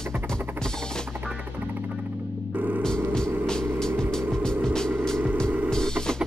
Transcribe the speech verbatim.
(no speech)